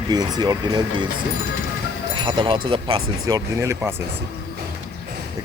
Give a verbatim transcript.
দুই ইঞ্চি অরিজিনাল দুই ইঞ্চি হাতাটা হচ্ছে যে পাঁচ ইঞ্চি অরিজিনালি পাঁচ ইঞ্চি